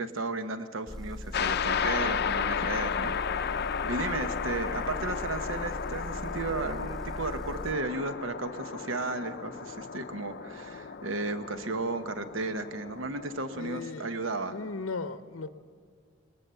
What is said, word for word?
estaba brindando Estados Unidos hacia el extranjero, como Israel, ¿no? Y dime, este, aparte de los aranceles, ¿ustedes han sentido algún tipo de reporte de ayudas para causas sociales, cosas este, como eh, educación, carreteras, que normalmente Estados Unidos ayudaba? No, no.